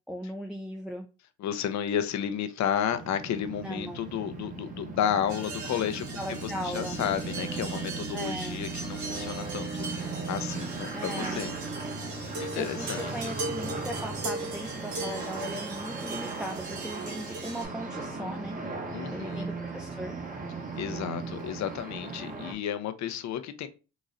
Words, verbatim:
ou num livro. Você não ia se limitar àquele Não. momento do do do do da aula do colégio, Sala porque de você já aula. sabe, né, que é uma É. metodologia que não funciona tanto assim, né, pra você. É. Esse seu Interessante. conhecimento que é passado dentro da sala de aula, ele é muito limitado, porque ele vem de uma fonte só, né, ele vem do Uhum. professor. Exato, exatamente. E é uma pessoa que tem